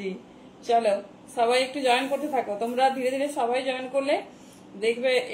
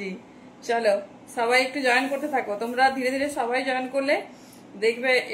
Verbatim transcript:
চলো সবাই একটু জয়েন করতে থাকো তোমরা, ধীরে ধীরে সবাই জয়েন করলে দেখবে